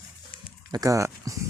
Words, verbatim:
แล้วก็